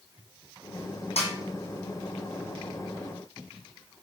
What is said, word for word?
(no speech)